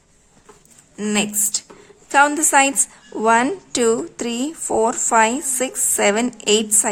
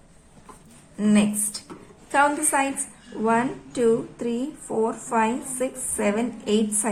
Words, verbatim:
Next, count the sides. one, two, three, four, five, six, seven, eight sides.